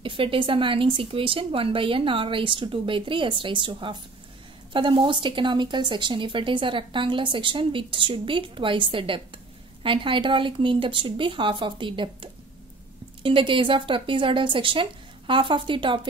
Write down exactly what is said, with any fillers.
If it is a Manning's equation, one by n r raised to two by three s raised to half. For the most economical section, if it is a rectangular section, width should be twice the depth and hydraulic mean depth should be half of the depth. In the case of trapezoidal section, half of the top